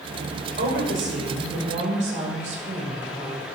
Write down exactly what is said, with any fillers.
Over the sea, the warm south spring